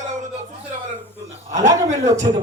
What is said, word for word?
అలాగే వెళ్ళి వచ్చేది